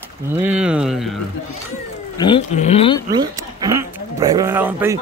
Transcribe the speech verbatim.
Mmm. Mmm. Mmm. Mmm.